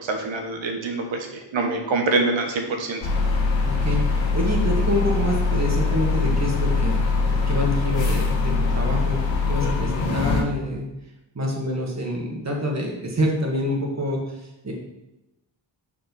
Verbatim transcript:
pues al final entiendo pues que no me comprenden al cien por ciento. Okay. Oye, platícame un poco más exactamente de qué es lo que, que va dirigido de, de tu trabajo, qué vas a presentar, eh, más o menos en, trata de, de ser también un poco... Eh,